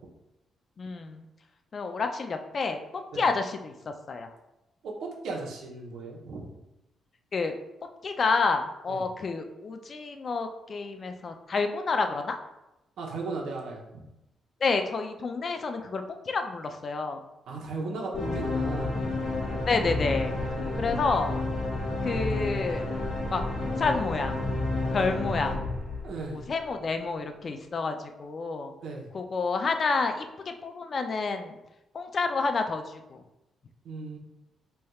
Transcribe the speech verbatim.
음. 그 오락실 옆에 뽑기 네. 아저씨도 있었어요. 어, 뽑기 아저씨는 뭐예요? 그 뽑기가 네. 어 그 오징어 게임에서 달고나라 그러나? 아, 달고나, 네, 알아요. 네, 저희 동네에서는 그걸 뽑기라고 불렀어요. 아, 달고나가 뽑기구나. 네네네. 그래서 그 막 우산 모양, 별 모양, 네. 뭐 세모, 네모 이렇게 있어가지고 네. 그거 하나 이쁘게 뽑으면은 공짜로 하나 더 주고. 음.